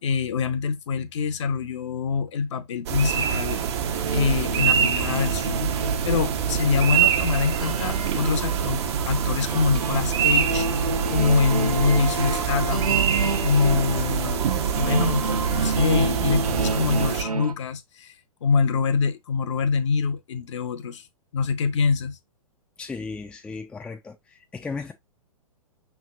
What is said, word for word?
Eh, obviamente él fue el que desarrolló el papel principal eh, en la primera versión. Pero sería bueno tomar en cuenta otros actor, actores como Nicolas Cage, como el Jason Statham, como, bueno, no sé, directores como George Lucas, como el Robert de, como Robert De Niro, entre otros. No sé qué piensas. Sí, sí, correcto. Es que me,